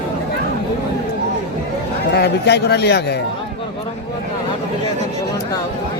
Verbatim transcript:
বিকাই করা লিয়া গে